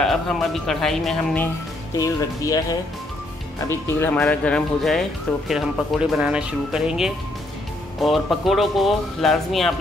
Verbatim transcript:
अब हम अभी कढ़ाई में हमने तेल रख दिया है। अभी तेल हमारा गर्म हो जाए तो फिर हम पकोड़े बनाना शुरू करेंगे। और पकोड़ों को लाजमी आप